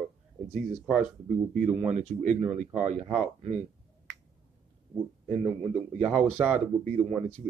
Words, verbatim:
and Jesus Christ will be the one that you ignorantly call Yahweh. I mean, and the, when the Yahweh Shai will be the one that you